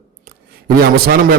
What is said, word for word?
ഇനി അവസാനം